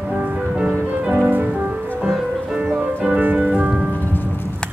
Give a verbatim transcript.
(no speech)